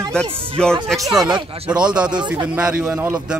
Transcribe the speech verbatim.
That's your extra luck, but all the others, even Mario and all of them,